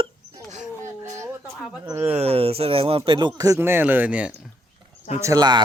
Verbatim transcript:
โอ้โหต้องเอาวัตถุ เออแสดงว่าเป็นลูกครึ่งแน่เลยเนี่ยมันฉลาด